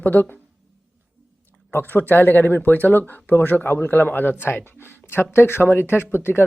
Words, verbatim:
পদক Oxford child একাডেমির পরিচালক প্রভাষক আবুল কালাম আজাদ সাইদ। সাপ্তাহিক সময়ের ইতিহাস পত্রিকার